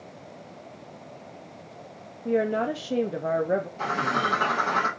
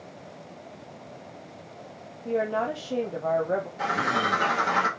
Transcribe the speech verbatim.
We are not ashamed of our reverence.